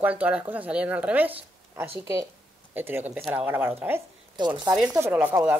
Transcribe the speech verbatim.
cual todas las cosas salían al revés. Así que he tenido que empezar a grabar otra vez. Pero bueno, está abierto, pero lo acabo de abrir.